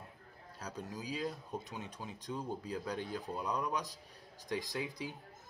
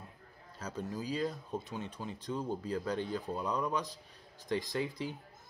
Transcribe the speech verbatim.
Happy New Year. Hope twenty twenty-two will be a better year for a lot of us. Stay safety.